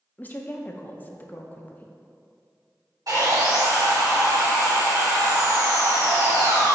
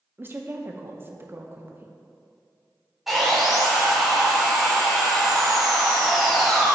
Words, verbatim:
mister Gathercole," said the girl quickly.